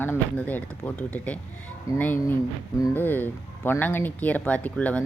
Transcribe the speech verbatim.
பணம் இருந்ததை எடுத்து போட்டு விட்டுட்டேன். இன்னும் வந்து பொன்னாங்கண்ணி கீரை பாத்திக்குள்ளே வந்து